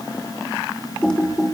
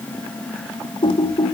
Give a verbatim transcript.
(no speech)